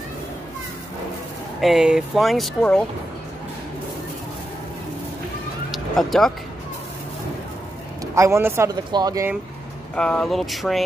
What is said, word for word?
a flying squirrel, a duck. I won this out of the claw game, uh, a little train.